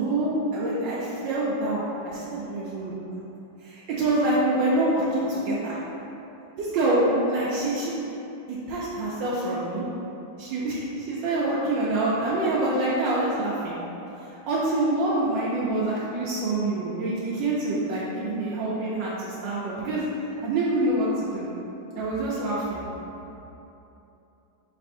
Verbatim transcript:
No, I mean, I fell down. I still couldn't even look. It was like we were not working together. This girl, like she she detached herself from me. She she started working on her own. I mean, I was like, I was just laughing. Until one of my neighbors actually saw me. oh, He, he came to like give me a helping hand to stand up because I didn't even know what to do. I was just laughing.